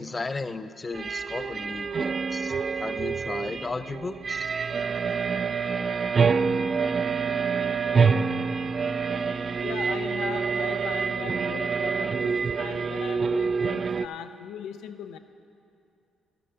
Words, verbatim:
Exciting to discover new books. Have you tried audiobooks? Yeah, I have. I find them incredible, and when I'm in class, you listen to